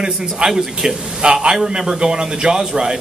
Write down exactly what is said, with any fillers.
Since I was a kid. Uh, I remember going on the Jaws ride